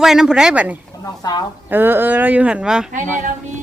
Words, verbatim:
ไว้น้ำผู้ใดบัดนี่น้องสาวเออเออเราอยู่หันว่า